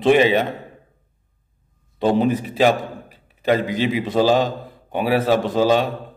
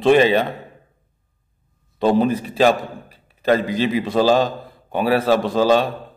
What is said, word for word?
चोवया तो मनीस कित्या कित्याक बी जे पी बसयला काँग्रेसा बसयला